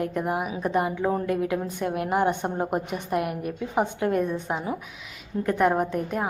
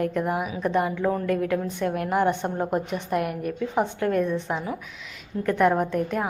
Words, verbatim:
కదా, ఇంకా దాంట్లో ఉండే విటమిన్స్ ఏవైనా రసంలోకి వచ్చేస్తాయని చెప్పి ఫస్ట్ వేసేసాను. ఇంకా తర్వాత అయితే